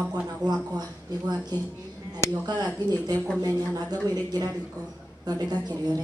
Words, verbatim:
Kwa na gwakwa ni gwake na niokaga nginya ite kumenya na ngagwire ngira riko thondeka kirio.